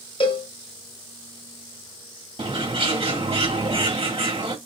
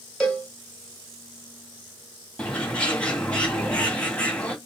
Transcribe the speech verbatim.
(no speech)